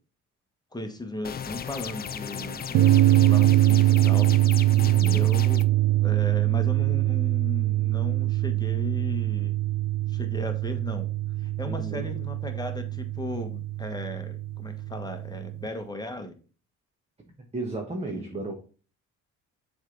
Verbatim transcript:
conhecidos meus assim, falando que lá e tal. Eu, é, mas eu não, não, não cheguei, cheguei a ver, não. É uma série numa pegada tipo, é, como é que fala? É, Battle Royale? Exatamente, Barão.